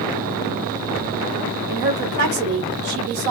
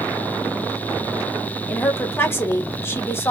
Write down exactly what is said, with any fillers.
In her perplexity, she besought